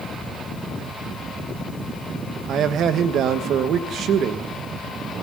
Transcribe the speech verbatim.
I have had him down for a week shooting.